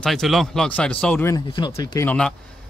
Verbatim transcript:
Take too long, like I say, the soldering, if you're not too keen on that,